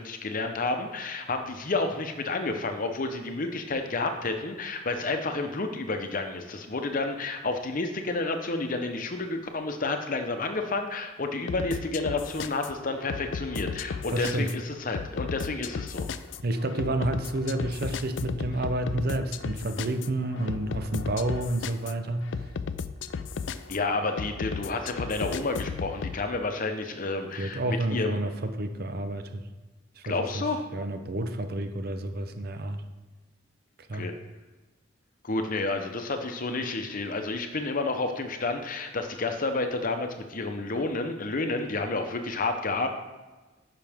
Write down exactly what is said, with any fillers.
gelernt haben, haben die hier auch nicht mit angefangen, obwohl sie die Möglichkeit gehabt hätten, weil es einfach im Blut übergegangen ist. Das wurde dann auf die nächste Generation, die dann in die Schule gekommen ist, da hat es langsam angefangen und die übernächste Generation hat es dann perfektioniert. Und deswegen ist es halt, und deswegen ist es so. Ich glaube, die waren halt zu sehr beschäftigt mit dem Arbeiten selbst, in Fabriken und auf dem Bau und so weiter. Ja, aber die, die, du hast ja von deiner Oma gesprochen, die kam ja wahrscheinlich äh, die hat auch mit in ihrem... einer Fabrik gearbeitet. Ich Glaubst du? Ja, in einer Brotfabrik oder sowas in der Art. Klar. Okay. Gut, nee, also das hatte ich so nicht. Ich, also ich bin immer noch auf dem Stand, dass die Gastarbeiter damals mit ihrem Lohnen, Löhnen, die haben ja auch wirklich hart gearbeitet,